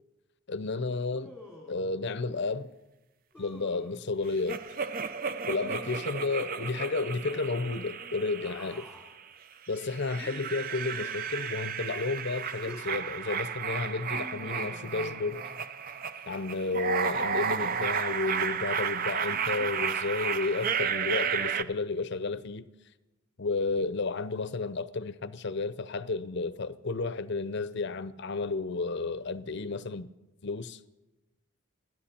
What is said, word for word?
اننا آه، نعمل اب لل- للصيدليات والابلكيشن ده. ودي حاجه، ودي فكره موجوده اوريدي انا عارف. بس احنا هنحل فيها كل المشاكل وهنطلع لهم بقى حاجات زياده، زي مثلا ان هي هندي لحمين نفسه داشبورد عن آه، عن ايه اللي بيتباع واللي بيتباع ده بيتباع امتى وازاي، وايه اكتر الوقت اللي الصيدليه بيبقى شغاله فيه. ولو عنده مثلا اكتر من حد شغال، فالحد ال- فكل واحد من الناس دي عم عملوا آه، قد ايه مثلا فلوس.